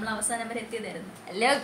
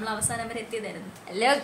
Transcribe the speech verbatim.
അവസാനം വരെ എത്തിയതായിരുന്നു.